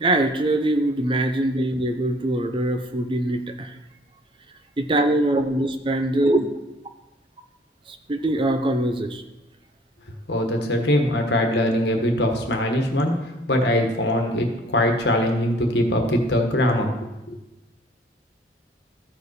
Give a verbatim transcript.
Yeah, I really would imagine being able to order a food in Ita- Italian or spend the splitting our conversation. Oh, that's a dream. I tried learning a bit of Spanish one, but I found it quite challenging to keep up with the grammar.